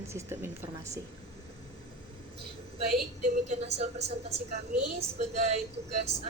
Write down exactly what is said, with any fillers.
sistem informasi. Baik, demikian hasil presentasi kami sebagai tugas